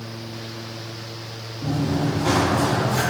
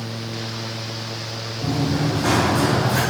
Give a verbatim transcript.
you